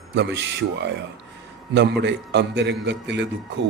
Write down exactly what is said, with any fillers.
നമഃ ശിവായ. നമ്മുടെ അന്തരംഗത്തിലെ ദുഃഖവും